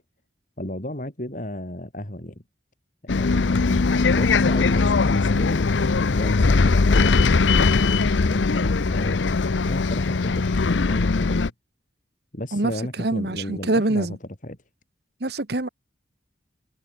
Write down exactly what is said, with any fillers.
فالموضوع معاك بيبقى أهون يعني. آآ عشان أرجع ثبّته بس ونفس أنا خايف الكلام من عشان من من كده أكتر بالنسب فترات حياتي. نفس الكلام